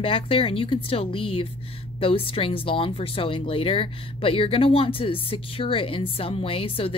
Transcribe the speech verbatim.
back there, and you can still leave those strings long for sewing later, but you're going to want to secure it in some way so that